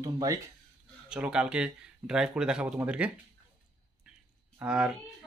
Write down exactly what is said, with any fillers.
নতুন বাইক, চলো কালকে ড্রাইভ করে দেখাবো তোমাদেরকে। আর